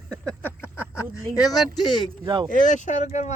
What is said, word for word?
এবার ঠিক যাও, এবার সরকার